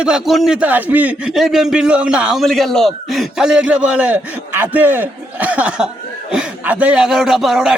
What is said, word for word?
কোন নেতা আসবি এই বিএনপির লোক না আওয়ামী লীগের লোক খালি এগুলো বলে হাতে হাতে এগারোটা বারোটা